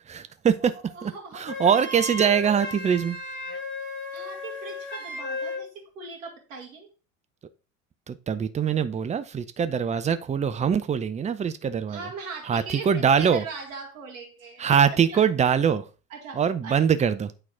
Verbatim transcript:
और कैसे जाएगा हाथी फ्रिज में? हाथी फ्रिज का दरवाजा कैसे खोलेगा बताइए? तो, तो तभी तो मैंने बोला फ्रिज का दरवाजा खोलो, हम खोलेंगे ना फ्रिज का दरवाजा। हम हाथी, हाथी को डालो, दरवाजा खोलेंगे। हाथी को डालो और बंद कर दो।